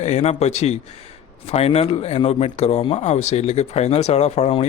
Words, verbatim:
એના પછી ફાઇનલ એનોલમેન્ટ કરવામાં આવશે, એટલે કે ફાઇનલ શાળા ફાળવણી